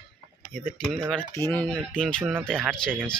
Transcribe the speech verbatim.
ये तो टीम এবার তিন তিন শূন্য তে হারছে।